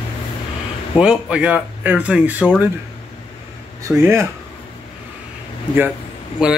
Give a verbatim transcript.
Well, I got everything sorted. So yeah, we got what